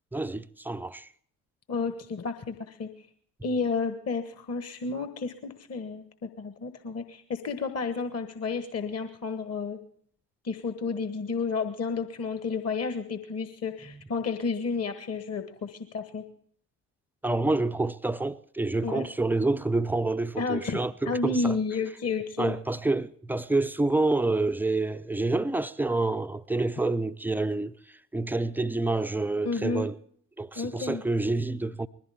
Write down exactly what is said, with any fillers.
Vas-y, ça marche. Ok, parfait, parfait. Et euh, ben, franchement, qu'est-ce qu'on pourrait, pourrait faire d'autre en vrai? Est-ce que toi, par exemple, quand tu voyages, t'aimes bien prendre euh, des photos, des vidéos, genre bien documenter le voyage ou t'es plus, euh, je prends quelques-unes et après je profite à fond? Alors moi, je profite à fond et je compte Ouais. sur les autres de prendre des Ah, photos. Je ok. suis un peu Ah comme ça. oui, ok, Ouais, ok. parce que, parce que souvent, euh, j'ai, j'ai jamais acheté un, un téléphone qui a une, une qualité d'image euh, très bonne. Mhm. Donc c'est pour Ok. ça que j'évite de prendre.